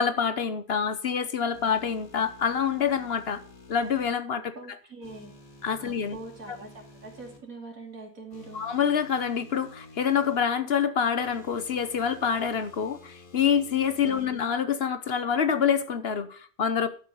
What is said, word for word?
వాళ్ళ పాట ఇంత, సీఎస్‌సి వాళ్ళ పాట ఇంత అలా ఉండేదనమాట. లడ్డు వేలం పాట కూడా. ఓకే. అసలు అబ్బో! ఎంత చాలా చక్కగా చేసుకునేవారండి అయితే మీరు. మామూలుగా కాదండి. ఇప్పుడు ఏదైనా ఒక బ్రాంచ్ వాళ్ళు పాడారనుకో, సీఎస్‌సి వాళ్ళు పాడారనుకో, ఈ సీఎస్‌సిలో ఉన్న హ్మ్. నాలుగు సంవత్సరాల వాళ్ళు డబ్బులేసుకుంటారు. రూ. వంద